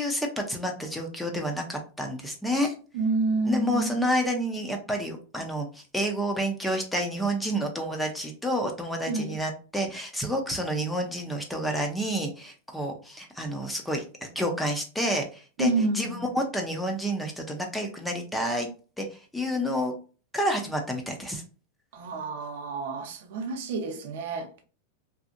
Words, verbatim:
いう切羽詰まった状況ではなかったんですね。うーでも、そん。の間にやっぱり、あの、英語を勉強したい日本人の友達とお友達にうん。なって、すごくその日本人の人柄に、こう、あの、すごい共感して、うで、自分もん。もっと日本人の人と仲良くなりたいっていうのから始まったみたいです。ああ、素晴らしいですね。